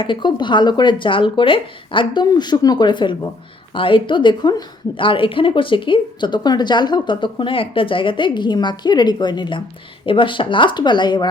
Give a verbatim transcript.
এটাকে খুব ভালো করে জাল করে একদম শুকনো করে ফেলবো। এই তো দেখুন, আর এখানে করছে কি, যতক্ষণ এটা জাল হোক ততক্ষণে একটা জায়গাতে ঘি মাখিয়ে রেডি করে নিলাম। এবার লাস্ট বেলায় এবার